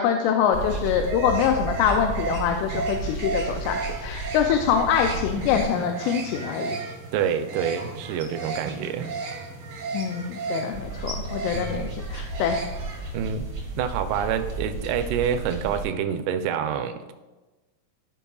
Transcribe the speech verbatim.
婚之后就是如果没有什么大问题的话，就是会持续的走下去，就是从爱情变成了亲情而已。对对，是有这种感觉。嗯，对的，没错，我觉得也是。对。嗯，那好吧，那哎，今天很高兴跟你分享